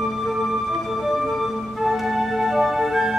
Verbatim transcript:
(no speech)